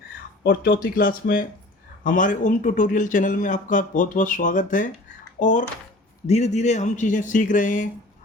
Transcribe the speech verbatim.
और चौथी क्लास में हमारे ओम ट्यूटोरियल चैनल में आपका बहुत बहुत स्वागत है। और धीरे धीरे हम चीज़ें सीख रहे हैं